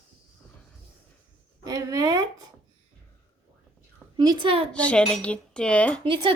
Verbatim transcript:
Evet. Nita da... Şöyle gitti. Nita